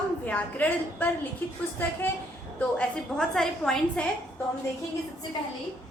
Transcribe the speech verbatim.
व्याकरण पर लिखित पुस्तक है, तो ऐसे बहुत सारे पॉइंट्स हैं। तो हम देखेंगे सबसे पहले